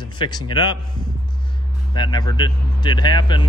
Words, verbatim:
and fixing it up. That never did, did happen.